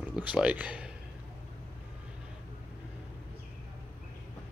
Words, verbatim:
what it looks like.